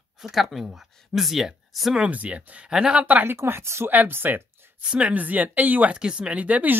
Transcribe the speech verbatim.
في الكارت ميموار. مزيان سمعوا مزيان. انا غنطرح لكم واحد السؤال بسيط، تسمع مزيان اي واحد كيسمعني دابا